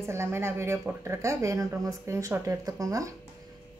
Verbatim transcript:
எல்லாமே நான் வீடியோ போட்டுருக்கேன். வேணுன்றவங்க ஸ்க்ரீன்ஷாட் எடுத்துக்கோங்க.